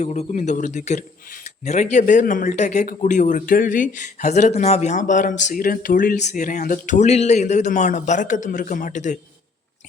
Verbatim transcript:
கொடுக்கும் இந்த ஒரு திக்கர். நிறைய பேர் நம்மள்கிட்ட கேட்கக்கூடிய ஒரு கேள்வி, ஹசரத் நான் வியாபாரம் செய்கிறேன், தொழில் செய்கிறேன், அந்த தொழிலில் எந்த விதமான பரக்கத்தும் இருக்க மாட்டுது,